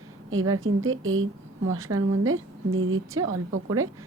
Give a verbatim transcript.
এইবার কিন্তু এই মশলার মধ্যে দিয়ে দিচ্ছে অল্প করে